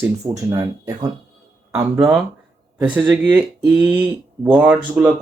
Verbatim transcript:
Sixteen forty nine. এখন আমরা প্যাসেজে গিয়ে এই ওয়ার্ডসগুলো